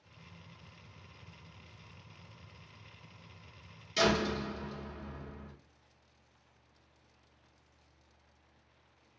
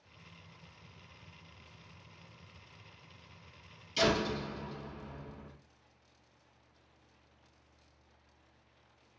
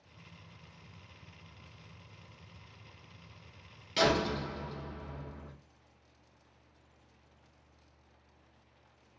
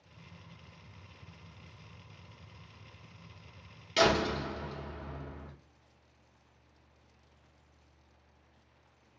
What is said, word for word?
(no speech)